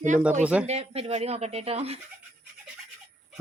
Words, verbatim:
പിന്നെന്താ പൂസേ പരിപാടി നോക്കട്ടെ കേട്ടോ.